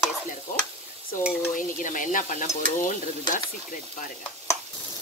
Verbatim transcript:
டேஸ்ட்ல இருக்கும். ஸோ இன்னைக்கு நம்ம என்ன பண்ண போறோம்ன்றது தான் சீக்ரெட் பாருங்க.